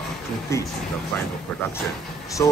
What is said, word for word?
complete the final production. So